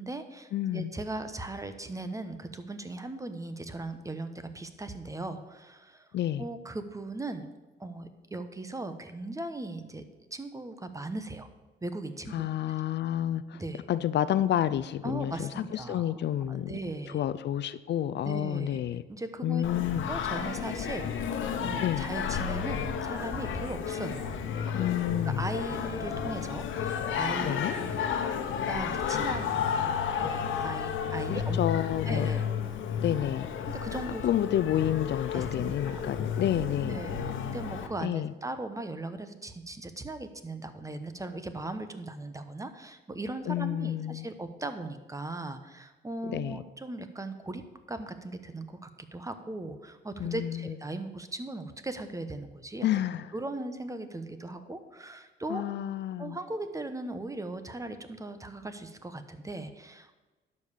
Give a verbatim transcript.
근데 이제 음. 제가 잘 지내는 그 두 분 중에 한 분이 이제 저랑 연령대가 비슷하신데요. 네. 어 그분은 어 여기서 굉장히 이제 친구가 많으세요, 외국인 친구. 아. 네. 약간 좀 어 마당발이시군요. 좀 맞습니다. 사교성이 아 좀 네. 좋아 좋으시고. 아 네. 네. 인제 그거에 음. 비해서 저는 사실 어 네. 잘 지내는 사람이 별로 없어요. 그러니까 음. 아이를 통해서 네. 아이가 이제 친한 아이 아이의 그렇죠. 엄마 뭐 예예. 네네. 근데 그 정도죠. 학부모들 모임 정도 되는 맞습니다. 그러니까 네네. 네. 근데 뭐 그 안에서 예. 따로 막 연락을 해서 진 진짜 친하게 지낸다거나 옛날처럼 이렇게 마음을 좀 나눈다거나 뭐 이런 사람이 음. 사실 없다 보니까 어 네. 좀 약간 고립감 같은 게 드는 것 같기도 하고 '아 도대체 음. 나이 먹어서 친구는 어떻게 사귀어야 되는 거지?' 약간 좀 그런 생각이 들기도 하고 또 어 아. 한국인들은 오히려 차라리 좀 더 다가갈 수 있을 것 같은데